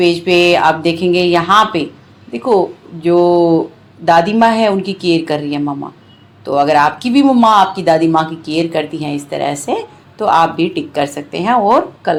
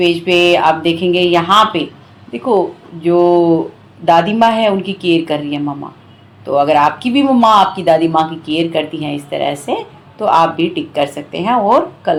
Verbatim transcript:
Page पे आप देखेंगे यहाँ पे देखो जो दादी माँ है उनकी केयर कर रही है मम्मा। तो अगर आपकी भी मम्मा आपकी दादी माँ की केयर करती हैं इस तरह से तो आप भी टिक कर सकते हैं और कल